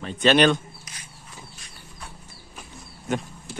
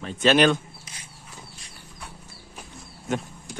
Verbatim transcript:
my channel.